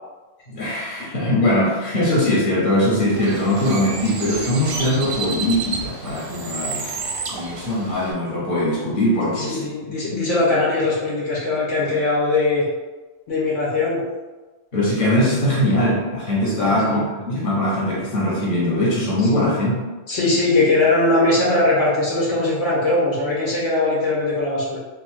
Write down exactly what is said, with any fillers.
Eh, bueno, eso sí es cierto, eso sí es cierto, no te voy a mentir, pero estamos creando políticas para acomodar. Y eso nadie nos lo puede discutir porque Sí, sí. Dís- Díselo a Canarias las políticas que, ha- que han creado de, de inmigración. Pero si Canarias está genial, la gente está Sí. contentísima con la gente que están recibiendo. De hecho, son muy buena gente. Sí, sí, que crearon una mesa para repartírselos como si fueran cromos, a ver quién se quedaba literalmente con la basura.